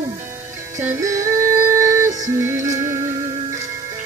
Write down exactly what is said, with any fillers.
悲しい